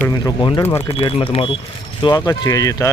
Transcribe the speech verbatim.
મિત્રો ગોંડલ માર્કેટ યાર્ડમાં તમારું સ્વાગત છે. જે